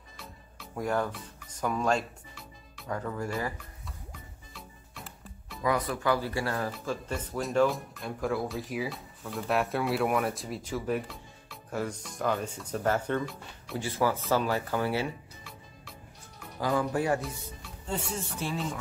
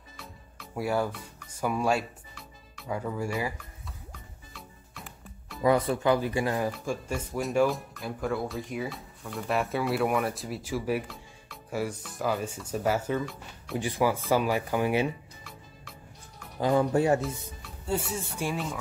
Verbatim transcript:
We have some light right over there. We're also probably gonna put this window and put it over here for the bathroom. We don't want it to be too big because obviously it's a bathroom. We just want some light coming in. Um, but yeah, these this is standing on